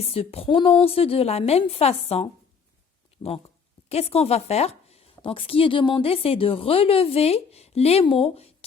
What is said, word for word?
se prononce de la même façon. Donc, qu'est-ce qu'on va faire? Donc, ce qui est demandé, c'est de relever les mots